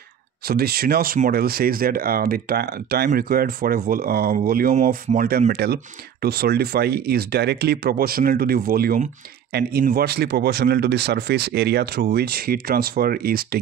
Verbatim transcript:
So the Shinous model says that uh, the time required for a vol uh, volume of molten metal to solidify is directly proportional to the volume and inversely proportional to the surface area through which heat transfer is taking